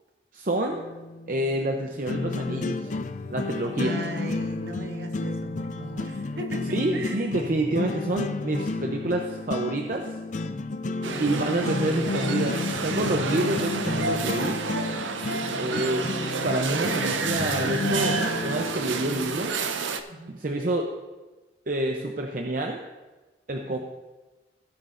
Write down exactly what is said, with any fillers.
son eh, las del Señor de los Anillos, la trilogía. Ay, no me digas eso, por favor. Sí, sí, definitivamente son mis películas favoritas y van a ser escondidas. Tengo los libros de estos libros. Eh, para mí me parecía una vez que leí el libro, se me hizo eh, súper genial el cómo